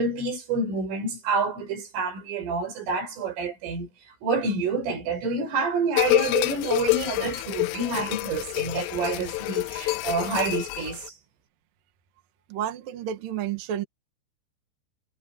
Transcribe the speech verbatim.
peaceful moments out with his family and all. So that's what I think. What do you think? And do you have any idea? Do you know any other truth behind this thing? Like why does he uh, hide his face? One thing that you mentioned